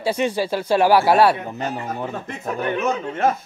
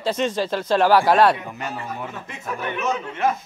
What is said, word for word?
Así se, se, se la va a calar. Menos un horno, horno, mira.